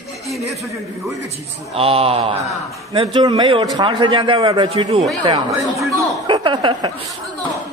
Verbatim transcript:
一年出去旅游一个几次。啊，那就是没有长时间在外边居住这样的。没有居住。